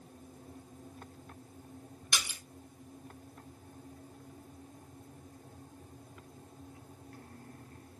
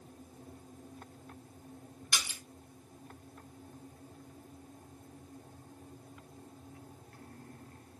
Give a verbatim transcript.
(no speech)